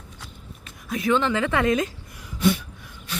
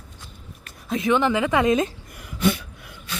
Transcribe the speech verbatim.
അയ്യോ നന്ദൻ്റെ തലയിൽ